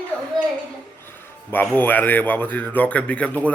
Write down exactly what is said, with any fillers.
बाबू अरे बाबा तिथे डोक्यात बिक्यात नको